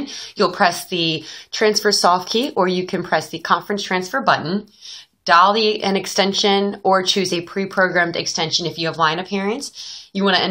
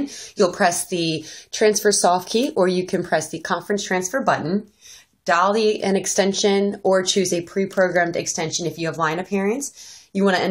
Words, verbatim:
you'll press the transfer soft key, or you can press the conference transfer button, dial the, an extension, or choose a pre-programmed extension if you have line appearance. You want to